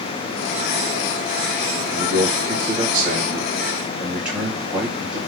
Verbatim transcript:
He rode quickly up Sand Hill and returned quite into